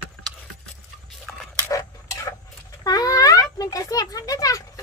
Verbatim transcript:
ป๊าดมันจะแซ่บคักเด้อจ้ะ